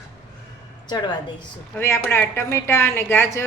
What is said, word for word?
ચડવા દઈશું. હવે આપણા ટમેટાં અને ગાજર